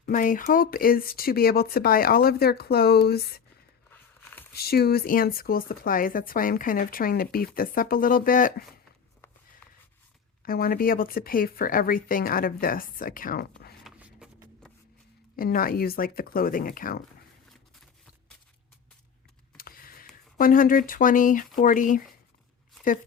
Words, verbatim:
my hope is to be able to buy all of their clothes, shoes, and school supplies. That's why I'm kind of trying to beef this up a little bit. I want to be able to pay for everything out of this account and not use like the clothing account. one hundred, twenty, forty, fifty.